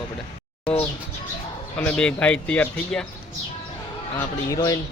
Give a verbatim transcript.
આપણે તો અમે બે ભાઈ તૈયાર થઈ ગયા. આપણી હિરોઈન